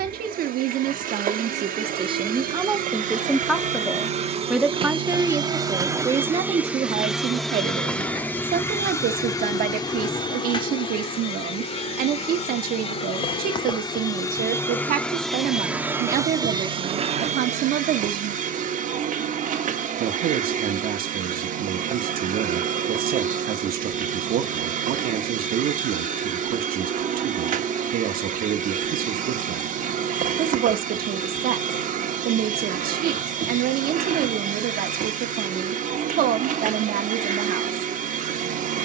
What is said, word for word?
Countries where reason is stronger than superstition we almost think it's impossible, where the contrary is the case, there is nothing too hard to be credited. Something like this was done by the priests of ancient Greece and Rome, and a few centuries ago, tricks of the same nature were practiced by the monks and other libertines upon some of the leading The herds and bastards may haste to learn what Set has instructed beforehand, what answers they were to make to the questions put to them. They also carried the epistles with them. His voice betrayed the steps. The maidservant shrieked, and running into the room where the rites were performing, told that a man was in the house.